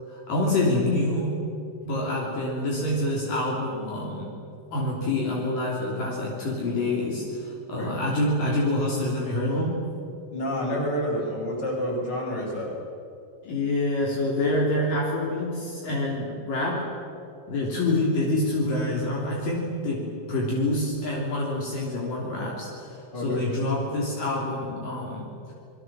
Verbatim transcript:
I won't say they're new, but I've been listening to this album um on repeat. I won't lie for the past like two three days. Uh, Ajibo Ajibo Hustlers. Have you heard of them? No, I never heard of them. What type of genre is that? Yeah, so they're they're Afrobeats and rap. They're two. They're these two guys. Um, I think they produce and one of them sings and one raps. So Okay. they dropped this album. Um,